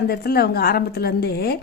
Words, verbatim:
அந்த இடத்துல அவங்க ஆரம்பத்துலேருந்தே